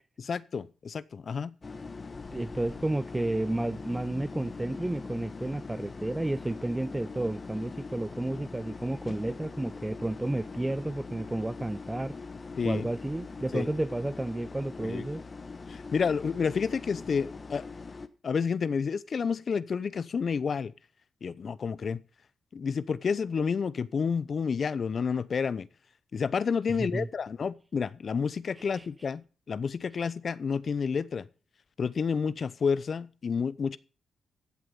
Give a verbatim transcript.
Exacto, exacto, ajá. Entonces como que más, más me concentro y me conecto en la carretera y estoy pendiente de todo. En cambio, si coloco música así como con letra, como que de pronto me pierdo porque me pongo a cantar o algo Sí, así. De pronto sí, te pasa también cuando sí. produces. Mira, lo- mira, fíjate que este, a, a veces gente me dice, es que la música electrónica suena igual. Y yo, no, ¿cómo creen? Dice, porque es lo mismo que pum, pum y ya. Lo, no, no, no, espérame. Dice, aparte no tiene letra, ¿no? Mira, la música clásica, la música clásica no tiene letra, pero tiene mucha fuerza y mu- mucha